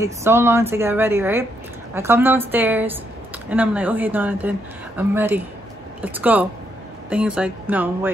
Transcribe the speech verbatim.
It takes so long to get ready, right? I come downstairs and I'm like, okay, Jonathan, I'm ready. Let's go. Then he's like, no, wait.